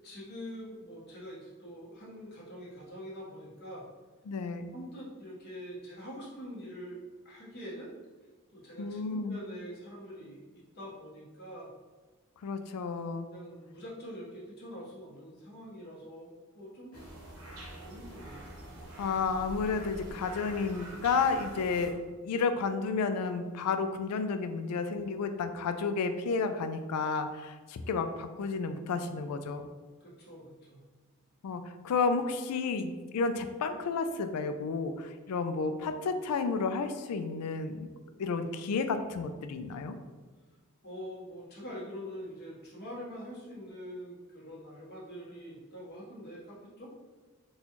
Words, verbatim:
지금 뭐 제가 이제 또 한 가정이 가정이다 보니까 네. 언뜻 이렇게 제가 하고 싶은 일을 하기에는 또 제가 책임져야 음. 될 사람들이 있다 보니까 그렇죠. 그냥 무작정 이렇게 뛰쳐나올 수는 없는 상황이라서 뭐 좀 고민이 되네요. 아 아무래도 이제 가정이니까 이제 일을 관두면은 바로 금전적인 문제가 생기고 일단 가족에 피해가 가니까 쉽게 막 바꾸지는 못하시는 거죠. 그쵸, 그쵸. 어 그럼 혹시 이런 제빵 클래스 말고 이런 뭐 파트타임으로 할 수 있는 이런 기회 같은 것들이 있나요? 어 뭐 제가 알기로는 이제 주말에만 할 수 있는 그런 알바들이 있다고 하던데 카페 쪽?